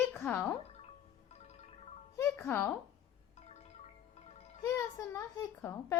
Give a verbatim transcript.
খাও, হে খাও, হে আছে না, হে খাও।